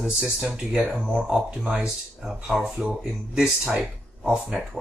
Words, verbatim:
the system to get a more optimized uh, power flow in this type of network.